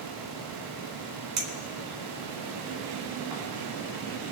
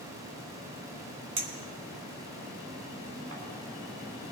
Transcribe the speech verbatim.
(no speech)